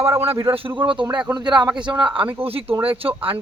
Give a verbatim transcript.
আবার আমরা ভিডিওটা শুরু করবো। তোমরা এখনো যারা আমাকে চেনো না, আমি কৌশিক, তোমরা দেখছো